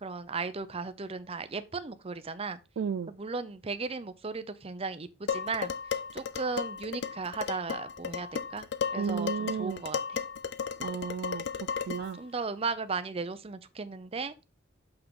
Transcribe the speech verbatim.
그런 아이돌 가수들은 다 예쁜 목소리잖아. 음. 물론 백예린 목소리도 굉장히 이쁘지만 조금 유니크하다고 해야 될까? 그래서 음. 좀 좋은 것 같아. 어, 그렇구나. 좀 더 음악을 많이 내줬으면 좋겠는데